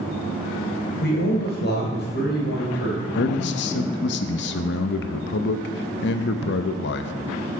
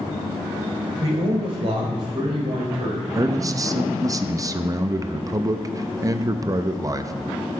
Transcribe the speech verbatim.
The oldest lot was thirty-one acres. Artist's simplicity surrounded her public and her private life.